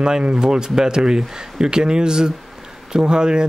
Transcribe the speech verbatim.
nine volt battery. You can use two hundred